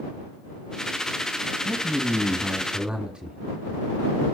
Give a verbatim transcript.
What do you mean by calamity?